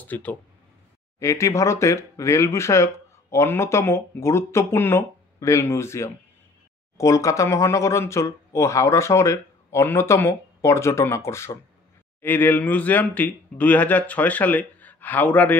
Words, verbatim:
অবস্থিত। এটি ভারতের রেল বিষয়ক অন্যতম গুরুত্বপূর্ণ রেল মিউজিয়াম। কলকাতা মহানগর অঞ্চল ও হাওড়া শহরের অন্যতম পর্যটন আকর্ষণ। এই রেল মিউজিয়ামটি দুই হাজার ছয় সালে হাওড়া রেল